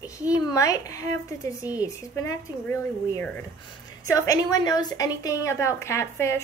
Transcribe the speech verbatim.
He might have the disease. He's been acting really weird. So if anyone knows anything about catfish,